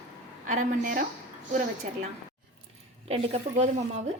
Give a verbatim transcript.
அரை மணி நேரம் ஊற வச்சிடலாம். ரெண்டு கப்பு கோதுமை மாவு,